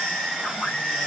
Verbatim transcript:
(no speech)